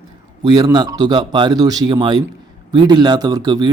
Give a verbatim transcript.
ഉയർന്ന തുക പാരിതോഷികമായും വീടില്ലാത്തവർക്ക് വീട്